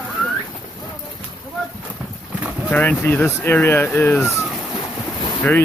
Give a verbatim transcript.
Apparently this area is